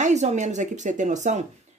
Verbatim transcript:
Mais ou menos aqui pra você ter noção,